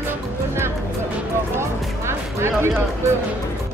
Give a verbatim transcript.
Iya, iya.